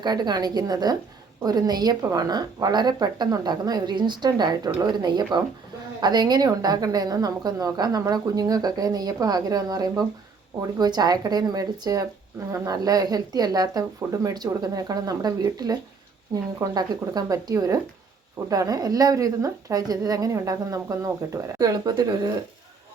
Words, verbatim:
ായിട്ട് കാണിക്കുന്നത് ഒരു നെയ്യപ്പമാണ്. വളരെ പെട്ടെന്ന് ഉണ്ടാക്കുന്ന ഒരു ഇൻസ്റ്റൻ്റ് ആയിട്ടുള്ള ഒരു നെയ്യപ്പം. അതെങ്ങനെ ഉണ്ടാക്കേണ്ടതെന്ന് നമുക്കൊന്ന് നോക്കാം. നമ്മുടെ കുഞ്ഞുങ്ങൾക്കൊക്കെ നെയ്യപ്പം ആഗ്രഹം എന്ന് പറയുമ്പം ഓടിപ്പോയി ചായക്കടയിൽ നിന്ന് മേടിച്ച് നല്ല ഹെൽത്തി അല്ലാത്ത ഫുഡ് മേടിച്ച് കൊടുക്കുന്നതിനേക്കാളും നമ്മുടെ വീട്ടിൽ കുഞ്ഞുങ്ങൾക്ക് ഉണ്ടാക്കി കൊടുക്കാൻ പറ്റിയ ഒരു ഫുഡാണ്. എല്ലാവരും ഇതൊന്ന് ട്രൈ ചെയ്തത് എങ്ങനെ ഉണ്ടാക്കുന്നത് നമുക്കൊന്ന് നോക്കിയിട്ട് വരാം. എളുപ്പത്തിലൊരു